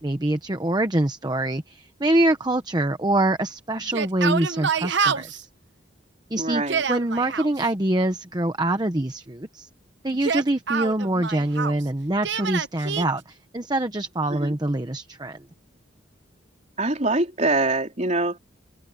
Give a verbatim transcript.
Maybe it's your origin story, maybe your culture, or a special Get way you serve customers. House. You see, right. when marketing house. ideas grow out of these roots, they usually Get feel more genuine house. and naturally stand out instead of just following mm-hmm. the latest trend. I like that. You know,